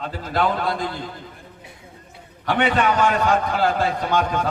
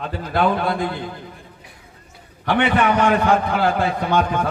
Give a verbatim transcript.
आदरणीय राहुल गांधी जी हमेशा हमारे साथ खड़ा था, इस समाज के साथ।